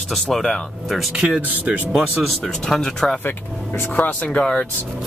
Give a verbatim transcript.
to slow down. There's kids, there's buses, there's tons of traffic, there's crossing guards.